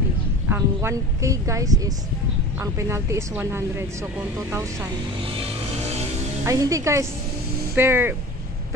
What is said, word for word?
Ang one K guys is, ang penalty is one hundred. So kung two thousand, ay hindi guys, per